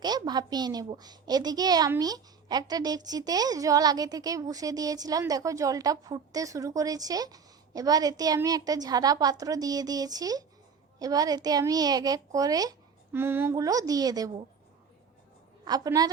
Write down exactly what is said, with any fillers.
কে ভাপিয়ে নেব। এদিকে আমি একটা ডেকচিতে জল আগে থেকেই বসিয়ে দিয়েছিলাম, দেখো জলটা ফুটতে শুরু করেছে। এবার এতে আমি একটা ঝাড়া পাত্র দিয়ে দিয়েছি। এবার এতে আমি এক এক করে মোমোগুলো দিয়ে দেব। আপনারা